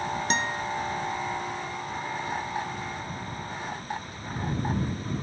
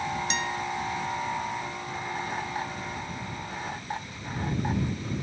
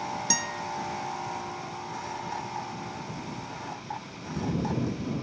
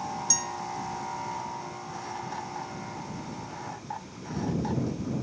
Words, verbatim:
(no speech)